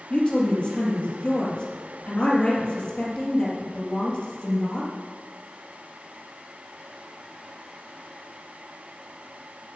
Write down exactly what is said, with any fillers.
You told me this honey was yours. Am I right in suspecting that it belongs to Simba?"